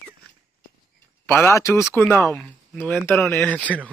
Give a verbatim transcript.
పదా చూసుకుందాం, నువ్వెంతనో నేనెంతనో.